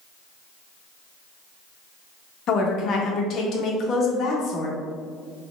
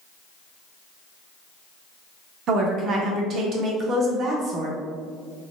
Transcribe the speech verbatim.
However, can I undertake to make clothes of that sort?